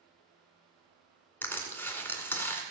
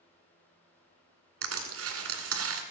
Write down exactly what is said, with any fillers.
(no speech)